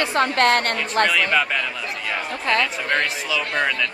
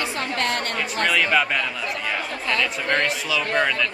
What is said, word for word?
On Ben and it's Leslie. Really about Ben and Leslie, yeah. Okay. And it's a very slow burn that